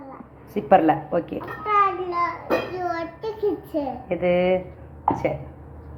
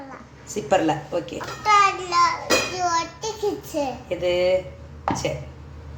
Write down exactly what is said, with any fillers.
சிப்பரில் okay இது சரி